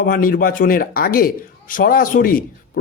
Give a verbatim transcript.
সভা নির্বাচনের আগে সরাসরি